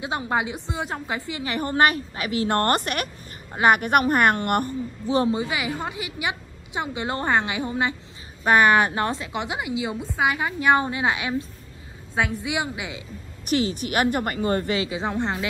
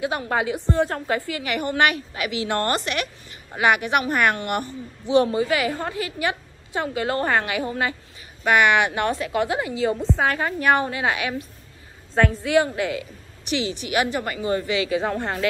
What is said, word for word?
cái dòng bà liễu xưa trong cái phiên ngày hôm nay. Tại vì nó sẽ là cái dòng hàng vừa mới về hot hit nhất trong cái lô hàng ngày hôm nay. Và nó sẽ có rất là nhiều mức size khác nhau, nên là em dành riêng để chỉ chị Ân cho mọi người về cái dòng hàng đen